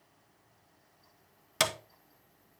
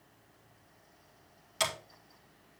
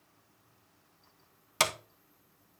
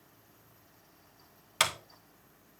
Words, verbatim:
(no speech)